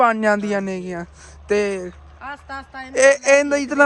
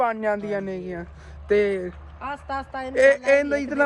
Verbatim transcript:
ਬਣ ਜਾਂਦੀਆਂ ਨੇਗੀਆਂ ਤੇ ਆਸਤਾ ਆਸਤਾ ਇਹ ਇਹ